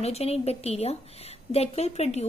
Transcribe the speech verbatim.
pyogenic bacteria that will produce